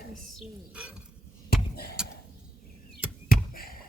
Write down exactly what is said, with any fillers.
Let's see.